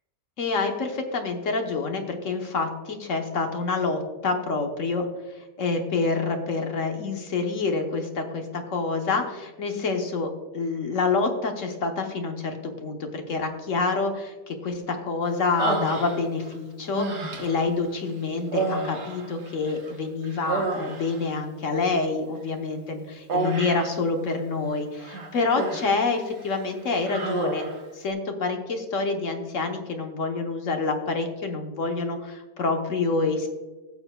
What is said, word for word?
E hai perfettamente ragione, perché infatti c'è stata una lotta proprio, ehm, per per inserire questa questa cosa, nel senso, l la lotta c'è stata fino a un certo punto, perché era chiaro che questa cosa Ah. dava beneficio e lei docilmente ha capito che veniva, ehm, bene anche a lei ovviamente e non era solo per noi. Però c'è effettivamente hai ragione, sento parecchie storie di anziani che non vogliono usare l'apparecchio e non vogliono proprio es